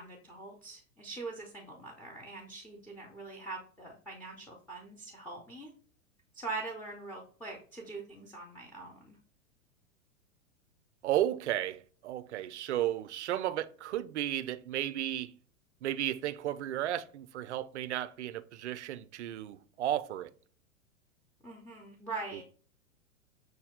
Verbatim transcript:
young adult, and she was a single mother, and she didn't really have the financial funds to help me. So I had to learn real quick to do things on my own. Okay. Okay. So some of it could be that maybe maybe you think whoever you're asking for help may not be in a position to offer it. Hmm. Right.